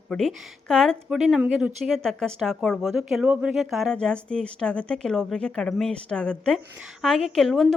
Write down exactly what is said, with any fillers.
ಪುಡಿ. ಖಾರದ ಪುಡಿ ನಮಗೆ ರುಚಿಗೆ ತಕ್ಕಷ್ಟು ಹಾಕ್ಕೊಳ್ಬೋದು. ಕೆಲವೊಬ್ಬರಿಗೆ ಖಾರ ಜಾಸ್ತಿ ಇಷ್ಟ ಆಗುತ್ತೆ, ಕೆಲವೊಬ್ಬರಿಗೆ ಕಡಿಮೆ ಇಷ್ಟ ಆಗುತ್ತೆ. ಹಾಗೆ ಕೆಲವೊಂದು